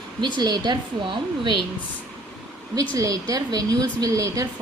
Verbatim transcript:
which later form veins. Which later venules will later form